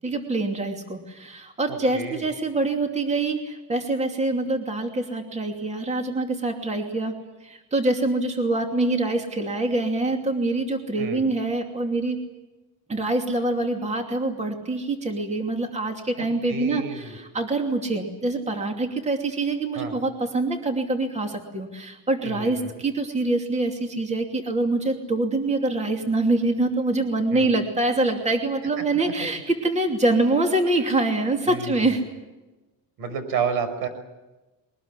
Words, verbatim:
ठीक है, plain rice को। और ओके। जैसे-जैसे बड़ी होती गई, वैसे-वैसे मतलब दाल के साथ ट्राई किया, राजमा के साथ ट्राई किया। तो जैसे मुझे शुरुआत में ही राइस खिलाए गए हैं, तो मेरी जो हुँ, क्रेविंग है और मेरी राइस लवर वाली बात है, वो बढ़ती ही चली गई। मतलब आज के टाइम पे ओके। भी ना, अगर मुझे जैसे पराठा की तो ऐसी चीज़ है कि मुझे हाँ। बहुत पसंद है, कभी-कभी खा सकती हूँ। बट हुँ, हुँ, राइस हुँ, की तो सीरियसली ऐसी चीज़ है कि अगर मुझे दो दिन भी अगर राइस ना मिले ना, तो मुझे मन नहीं हुँ। लगता। ऐसा लगता है कि मतलब मैंने कितने जन्मों से नहीं खाए हैं, सच में। हुँ, मतलब चावल आपका